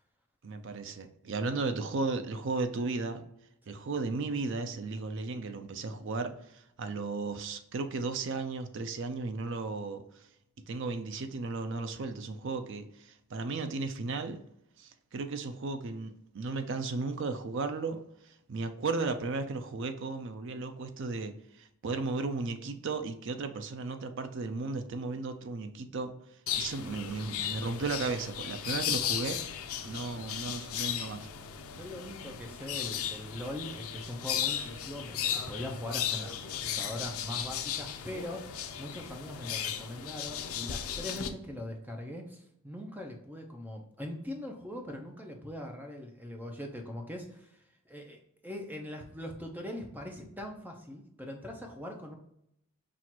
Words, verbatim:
me parece. Y hablando de tu juego, el juego de tu vida, el juego de mi vida es el League of Legends, que lo empecé a jugar a los, creo que doce años, trece años y no lo, y tengo veintisiete y no lo, no lo suelto. Es un juego que para mí no tiene final. Creo que es un juego que n- no me canso nunca de jugarlo. Me acuerdo la primera vez que lo jugué, cómo me volvía loco esto de poder mover un muñequito y que otra persona en otra parte del mundo esté moviendo otro muñequito. Eso me, me- me rompió la cabeza. Pues la primera vez que lo jugué, no, no lo jugué nunca más. Yo lo único que sé del, del LOL es que es un juego muy inclusivo que se podía jugar hasta en las computadoras más básicas, pero muchos amigos me lo recomendaron y las tres veces que lo descargué nunca le pude como... Entiendo el juego, pero nunca le pude agarrar el, el gollete, como que es... eh, eh, en las- los tutoriales parece tan fácil, pero entras a jugar con